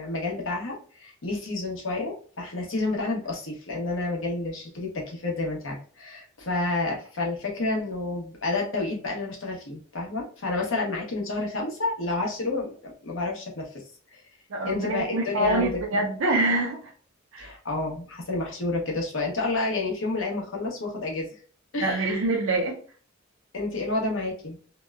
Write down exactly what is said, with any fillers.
المجال بتاعها ليه سيزون شويه، فاحنا السيزون بتاعنا بيبقى الصيف لان انا مجال شركتي التكييفات زي ما انت عارفه. ف... فالفكره انه بيبقى ده التوقيت بقى اللي انا بشتغل فيه، فاهمه؟ فانا مثلا معاكي من شهر خمسة لو عشرة ما بعرفش اتنفس. لا انت بقى ايه الدنيا عندك بجد؟ اه حاسه اني محشوره كده شويه، ان شاء الله يعني في يوم من الايام اخلص واخد اجازه. لا باذن الله. انت ايه الوضع معاكي؟